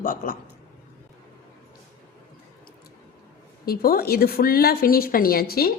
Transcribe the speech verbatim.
பார்க்கலாம். இப்போது இது ஃபுல்லாக ஃபினிஷ் பண்ணியாச்சு.